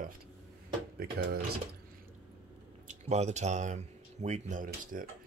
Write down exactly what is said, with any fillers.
because by the time we'd noticed it,